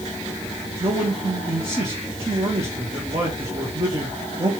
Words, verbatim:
No one who insists too earnestly that life is worth living won't